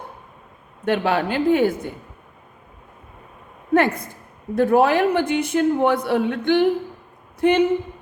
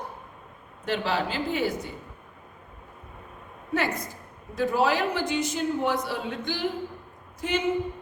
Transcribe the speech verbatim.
दरबार में भेज दे। Next, the royal magician was a little thin